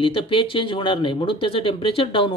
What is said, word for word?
इथं phase change होणार नाही, म्हणून त्याचं टेम्परेचर डाऊन